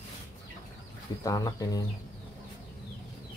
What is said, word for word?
Ditanak ini.